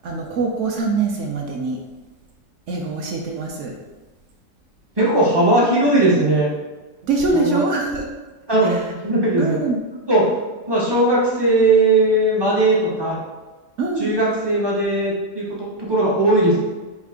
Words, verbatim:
あの高校さんねん生までに英語を教えてます。結構幅広いですね。でしょでしょ。あの広いです。うん、と、まあ、小学生までとか、うん、中学生までっていうこと、ところが多いです。